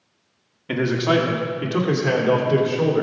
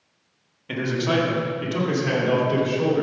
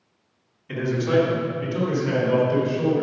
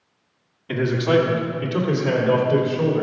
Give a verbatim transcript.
In his excitement, he took his hand off Dick's shoulder.